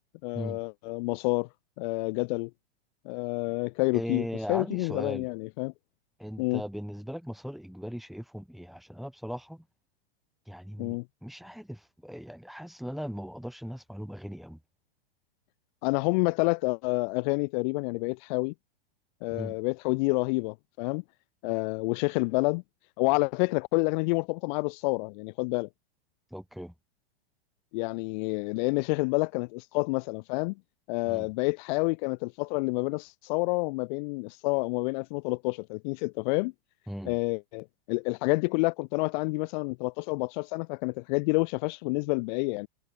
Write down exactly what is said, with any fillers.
مم. آه، مسار، آه، جدل، آه، كايروكي. بس إيه كايروكي عندي من زمان سؤال. يعني، فاهم. انت مم. بالنسبة لك مسار اجباري شايفهم ايه؟ عشان انا بصراحة يعني م- مم. مش عارف، يعني حاسس ان انا ما بقدرش ان اسمع لهم اغاني قوي. انا هم ثلاث اغاني تقريبا يعني. بقيت حاوي، مم. آه، بقيت حاوي دي رهيبه، فاهم. آه، وشيخ البلد. وعلى فكره كل الاغاني دي مرتبطه معايا بالثوره، يعني خد بالك. اوكي. يعني لان شيخ البلد كانت اسقاط مثلا، فاهم. آه، مم. بقيت حاوي كانت الفتره اللي ما بين الثوره وما بين الثوره وما بين ألفين وتلتاشر ثلاثين ستة، فاهم. مم. آه، ال- الحاجات دي كلها كنت انا وقت عندي مثلا تلتاشر اربعتاشر سنه، فكانت الحاجات دي روشه فشخ بالنسبه للبقيه يعني.